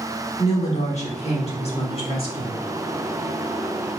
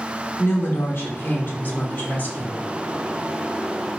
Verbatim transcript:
Newland Archer came to his mother's rescue.